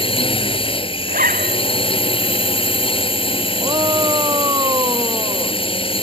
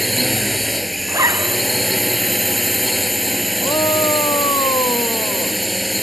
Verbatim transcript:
(no speech)